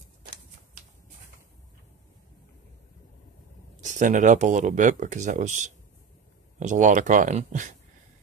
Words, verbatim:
thin it up a little bit because that was, that was a lot of cotton.